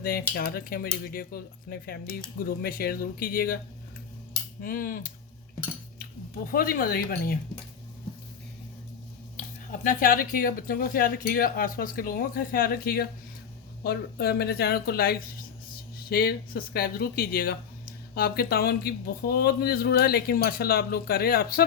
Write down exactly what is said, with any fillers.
दें, ख्याल रखें। मेरी वीडियो को अपने फैमिली ग्रुप में शेयर ज़रूर कीजिएगा। बहुत ही मज़े की बनी है। अपना ख्याल रखिएगा, बच्चों का ख्याल रखिएगा, आसपास के लोगों का ख्याल रखिएगा और आ, मेरे चैनल को लाइक शेयर सब्सक्राइब ज़रूर कीजिएगा। आपके ताउन की बहुत मुझे ज़रूरत है, लेकिन माशाल्लाह आप लोग कर रहे हैं। आप सब